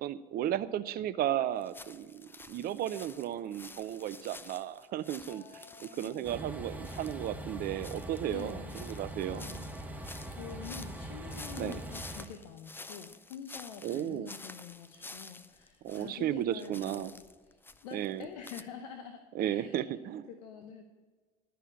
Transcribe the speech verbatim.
어떤 원래 했던 취미가 좀 잃어버리는 그런 경우가 있지 않나라는 좀 그런 생각을 하고 하는 것 같은데 어떠세요? 네. 어떻게 생각하세요? 저는 취미 네. 생활이 되게 많고 혼자 오. 지내는 편이어 가지고 어 취미 자기계발을 부자시구나. 네. 예. 예? 예. 그거는